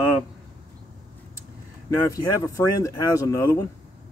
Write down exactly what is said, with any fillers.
Uh, now, if you have a friend that has another one,